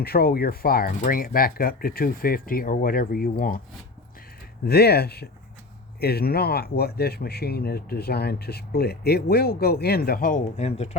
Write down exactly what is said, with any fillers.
control your fire and bring it back up to two fifty or whatever you want. This is not what this machine is designed to split. It will go in the hole in the top.